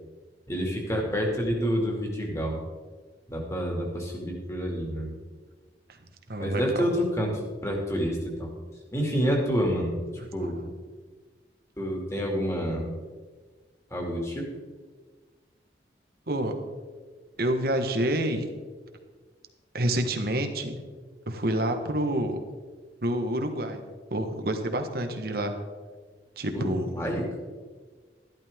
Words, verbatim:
Ele fica perto ali do, do Vidigal. Dá pra, dá pra subir por ali, né? Ah, não Mas vai deve ter ficar. outro canto pra turista e tal. Enfim, e a tua, mano? Tipo, tu tem alguma... algo do tipo? Pô, eu viajei recentemente, eu fui lá pro, pro Uruguai. Pô, eu gostei bastante de lá. Tipo, Uruguai?